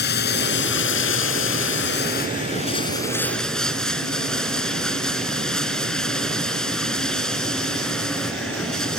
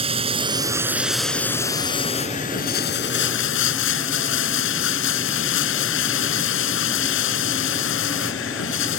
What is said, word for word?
(no speech)